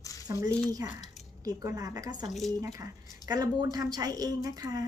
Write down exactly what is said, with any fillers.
สำลีค่ะกลีบกุหลาบแล้วก็สำลีนะคะการบูนทำใช้เองนะคะ